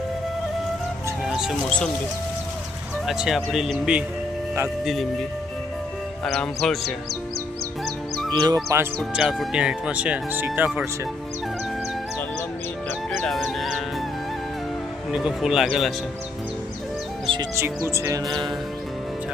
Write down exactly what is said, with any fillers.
আছে મોસંબી, આ છે આપણી લીંબી, કાગદી લીંબી, આ રામફળ છે, જો પાંચ ફૂટ ચાર ફૂટની હાઈટમાં છે. સીતાફળ છે, કલમી લેફ્ટેડ આવે ને એની તો ફૂલ લાગેલા છે. પછી ચીકુ છે અને